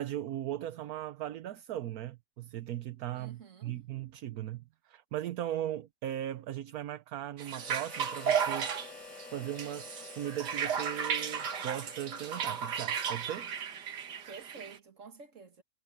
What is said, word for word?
o outro é só uma validação, né? Você tem que estar Uhum. contigo, né? Mas então, é, a gente vai marcar numa próxima para você fazer uma comida que você gosta de experimentar. O que você acha? Pode ser? Perfeito, com certeza.